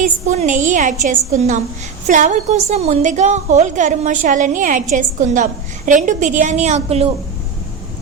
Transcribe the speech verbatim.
Tea spoon నెయ్యి add చేసుకుందాం. Flavour కోసం ముందుగా హోల్ గరం మసాలాని యాడ్ చేసుకుందాం. రెండు బిర్యానీ ఆకులు,